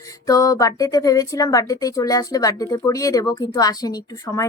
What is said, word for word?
তো বার্থডেতে ভেবেছিলাম বার্থডেতেই চলে আসলে বার্থডেতে পরিয়ে দেবো, কিন্তু আসেনি, একটু সময়